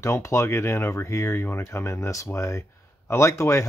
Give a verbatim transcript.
don't plug it in over here. You want to come in this way. I like the way